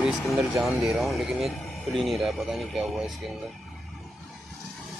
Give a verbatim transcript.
इसके अंदर जान दे रहा हूँ लेकिन ये खुल ही नहीं रहा है, पता नहीं क्या हुआ इसके अंदर।